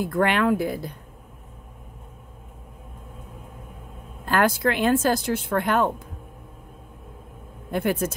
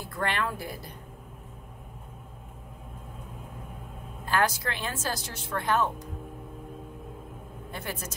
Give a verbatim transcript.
grounded. Ask your ancestors for help. If it's a